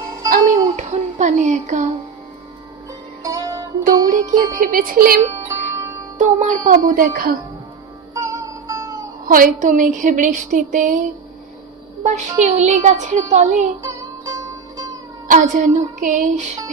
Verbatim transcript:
আমি উঠোন পানে একা। দৌড়ে গিয়ে ভেবেছিলাম তোমার পাবো দেখা, হয়তো মেঘে বৃষ্টিতে বা শিউলি গাছের তলে আজানো কেশ